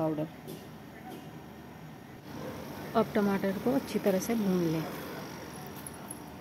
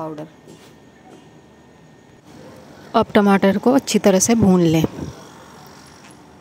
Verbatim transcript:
Powder. अब टमाटर को अच्छी तरह से भून लें।